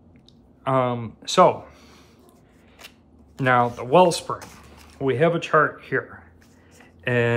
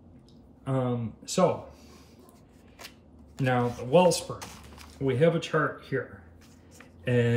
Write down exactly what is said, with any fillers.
Um, so, now the wellspring. We have a chart here. And